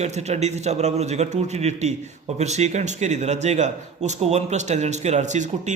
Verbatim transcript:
theta D theta बराबर हो जाएगा टू टी डी टी और फिर सीकेंड स्क्वायर इधर आ जाएगा, उसको वन प्लस टेंजेंट स्क्वायर हर चीज़ को टी